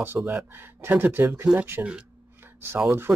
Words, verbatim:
Also that tentative connection, solid foot.